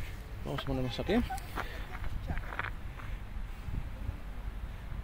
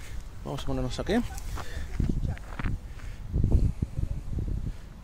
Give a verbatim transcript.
Vamos a ponernos aquí.